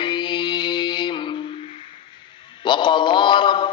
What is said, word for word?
وقضى رب